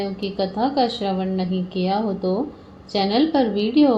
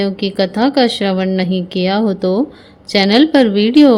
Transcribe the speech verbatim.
की कथा का श्रवण नहीं किया हो तो चैनल पर वीडियो